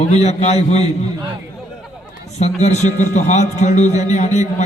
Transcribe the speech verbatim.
बघूया काय होईल. संघर्ष करतो हाच खेळाडू ज्यांनी अनेक